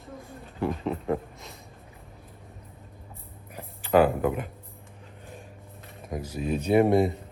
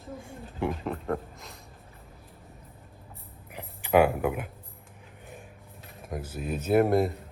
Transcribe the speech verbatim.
A, dobra. Także jedziemy.